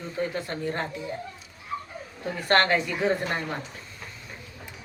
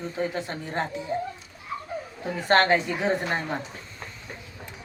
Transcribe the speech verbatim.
तसा मी राहते. तुम्ही सांगायची गरज नाही मला.